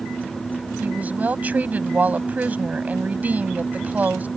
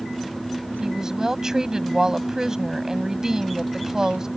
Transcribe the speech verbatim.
He was well treated while a prisoner and redeemed of the clothes